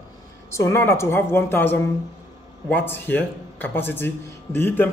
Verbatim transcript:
So now that we have one thousand watts here capacity, the heat temp